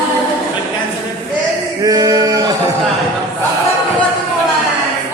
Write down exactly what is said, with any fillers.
Very good.